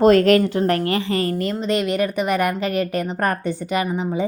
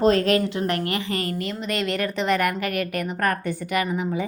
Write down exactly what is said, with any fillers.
പോയി കഴിഞ്ഞിട്ടുണ്ടെങ്കിൽ ഇനിയും ദേവിയുടെ അടുത്ത് വരാൻ കഴിയട്ടെ എന്ന് പ്രാർത്ഥിച്ചിട്ടാണ് നമ്മൾ